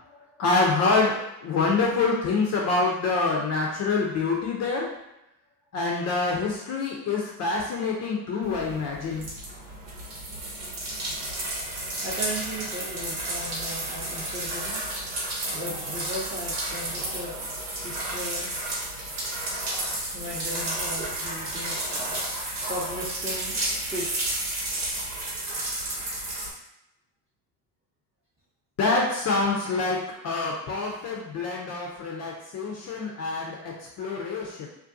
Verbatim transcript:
I've heard wonderful things about the natural beauty there, and the history is fascinating too, I imagine. I currently studying from uh, art and tourism, but rivers are expensive to explore rendering uh, the publishing speech. That sounds like a perfect blend of relaxation and exploration.